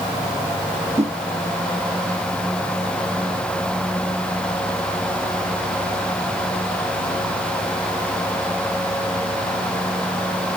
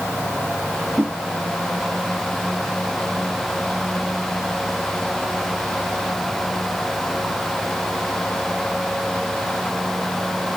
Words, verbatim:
(no speech)